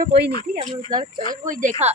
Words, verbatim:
कोई नहीं थी, हम मतलब कोई देखा